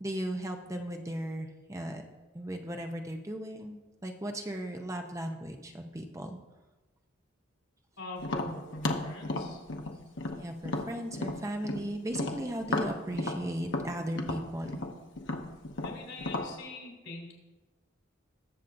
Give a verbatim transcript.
Do you help them with their uh, with whatever they're doing? Like, what's your love language of people? Uh, for, for my friends, Yeah, for friends or family. Basically, how do you appreciate other people? I mean, I, I say thank